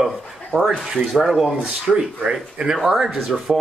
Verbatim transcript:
of orange trees right along the street, right? And their oranges are falling.